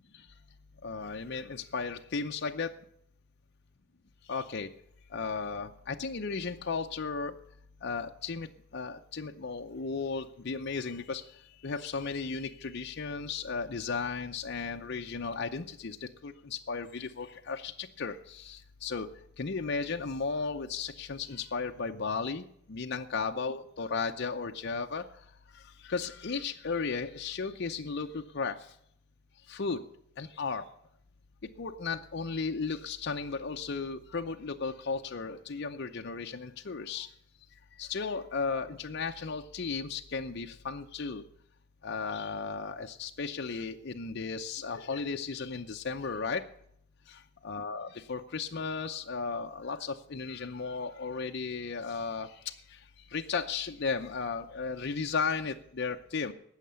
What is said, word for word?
Uh, you mean inspire teams like that? Okay. Uh, I think Indonesian culture, uh, timid, uh, timid mall would be amazing because we have so many unique traditions, uh, designs, and regional identities that could inspire beautiful architecture. So, can you imagine a mall with sections inspired by Bali, Minangkabau, Toraja, or Java? Because each area is showcasing local craft, food, and art. It would not only look stunning but also promote local culture to younger generation and tourists. Still, uh, international teams can be fun too, uh, especially in this uh, holiday season in December, right? Uh, before Christmas, uh, lots of Indonesian mall already uh, retouch them, uh, uh, redesign it their theme.